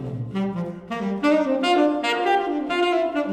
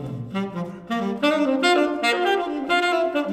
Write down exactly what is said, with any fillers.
(no speech)